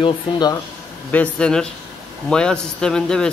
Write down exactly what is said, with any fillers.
Yosunda beslenir. Maya sisteminde beslenir.